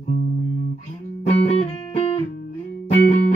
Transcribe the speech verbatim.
(no speech)